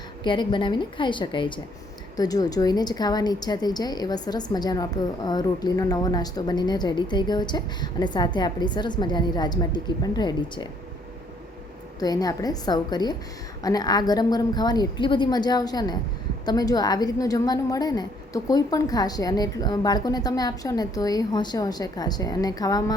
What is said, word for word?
ક્યારેક બનાવીને ખાઈ શકાય છે. તો જો જોઈને જ ખાવાની ઈચ્છા થઈ જાય એવા સરસ મજાનો આપણો રોટલીનો નવો નાસ્તો બનીને રેડી થઈ ગયો છે અને સાથે આપણી સરસ મજાની રાજમા ટિક્કી પણ રેડી છે. તો એને આપણે સર્વ કરીએ અને આ ગરમ ગરમ ખાવાની એટલી બધી મજા આવશે ને. તમે જો આવી રીતનું જમવાનું મળે ને તો કોઈ પણ ખાશે અને બાળકોને તમે આપશો ને તો એ હોંશે હોંશે ખાશે અને ખાવામાં